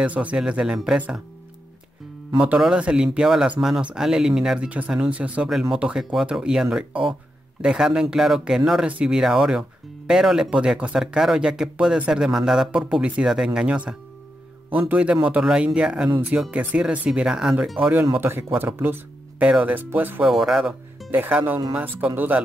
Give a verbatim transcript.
redes sociales de la empresa. Motorola se limpiaba las manos al eliminar dichos anuncios sobre el Moto G cuatro y Android O, dejando en claro que no recibirá Oreo, pero le podría costar caro ya que puede ser demandada por publicidad engañosa. Un tuit de Motorola India anunció que sí recibirá Android Oreo el Moto G cuatro Plus, pero después fue borrado, dejando aún más con duda